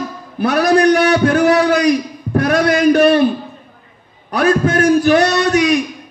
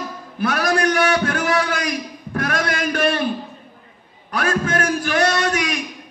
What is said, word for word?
மரணமில்லா பெருவாழ்வை பெற வேண்டும். அருட்பெருஞ்சோதி